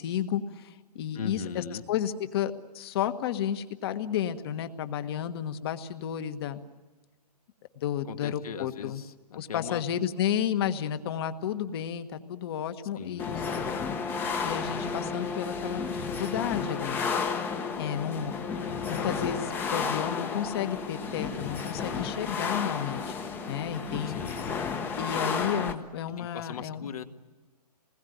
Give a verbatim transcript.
consigo, e isso essas Uhum. coisas fica só com a gente que tá ali dentro, né, trabalhando nos bastidores da do do Acontece que às aeroporto. vezes Os até uma passageiros nem imagina, estão lá tudo bem, tá tudo ótimo Sim. e e a gente passando pela aquela dificuldade ali. É, não muitas vezes o avião não consegue ter teto, não consegue enxergar realmente, né, e tem Sim. e aí é um é Tem que passar uma uma é um seguran